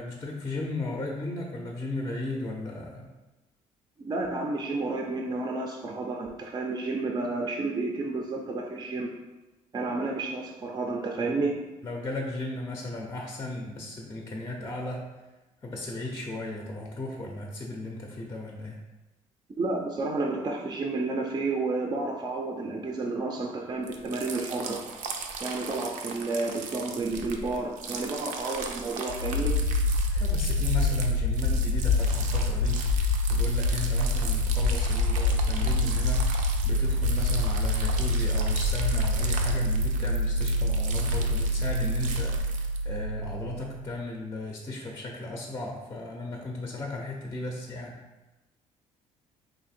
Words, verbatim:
مشترك في جيم قريب منك ولا في جيم بعيد ولا؟ لا يا عم، الجيم قريب مني وانا ناقص فرهضه. انت فاهم؟ الجيم بشيله دقيقتين بالظبط بقى في الجيم. انا عمليه مش ناقص فرهضه، انت فاهمني. لو جالك جيم مثلا أحسن بس بإمكانيات أعلى بس بعيد شوية، طب هتروح ولا هتسيب اللي أنت فيه ده ولا إيه؟ لا بصراحه انا مرتاح في الجيم اللي انا فيه، وبعرف اعوض الاجهزه اللي ناقصه، انت فاهم، بالتمارين الحره. يعني بلعب بال- بالدمبل بالبار، يعني بعرف اعوض الموضوع، فاهمني. لا، بس في مثلا جيمات جديدة فاتحة الفترة دي، بيقول لك أنت مثلا تخلص التمرين من هنا، بتدخل مثلا على الجاكوزي أو الساونا أو أي حاجة من دي، بتعمل استشفاء عضلات برضه، بتساعد إن أنت آه، عضلاتك تعمل استشفاء بشكل أسرع. فلما كنت بسألك على الحتة دي بس يعني.